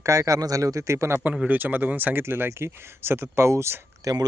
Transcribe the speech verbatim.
काय कारण झाले होते ते पण आपण व्हिडिओच्या माध्यमातून सांगितलेलं आहे की सतत पाऊस, त्यामुळे